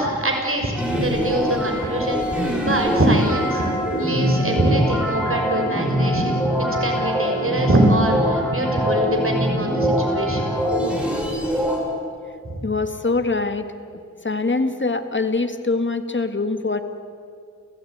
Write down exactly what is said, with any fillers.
At least they reduce the confusion, but silence leaves everything open to imagination, which can be dangerous or beautiful depending on the situation. You are so right. Silence uh, uh, leaves too much uh, room for